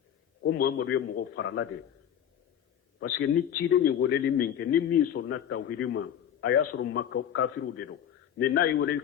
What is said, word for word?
ko Muhammadu ye mɔgɔ farala de parce que ni ciden ye weleli min kɛ ni min sɔnna tawhidi ma a y'a sɔrɔ Makka kafiru de don mais n'a ye weleli